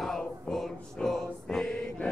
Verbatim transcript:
Auf und stoß die